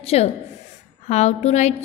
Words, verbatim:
How to write